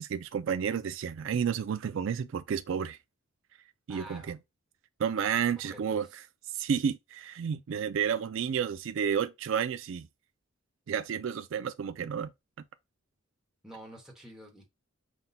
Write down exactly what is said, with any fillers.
Es que mis compañeros decían, ay, no se junten con ese porque es pobre. Y yo como que, no manches, como, sí, desde éramos niños así de ocho años y ya haciendo esos temas como que no. No, no está chido.